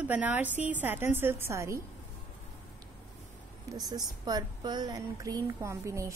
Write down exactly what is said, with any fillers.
Banarsi satin silk saree. This is purple and green combination.